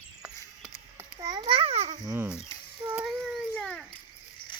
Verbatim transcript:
Hmm.